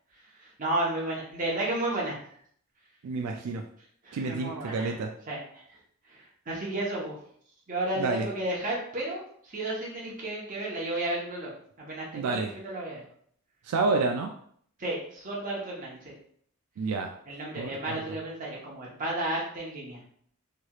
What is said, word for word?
No, es muy buena. De verdad que es muy buena. Me imagino. Que me Es muy tinca buena. caleta. Sí. Así que eso, pues. Yo ahora te tengo Dale, que dejar, pero sí o sí tenéis que, que verla. Yo voy a ver Blue Lock. Apenas tenga un dale. tiempito la voy a ver. Sao era, ¿no? Sí, Sword Art Online, sí. Ya. El nombre, mi Sword hermano Art se lo Online. presenta, es como espada arte en línea.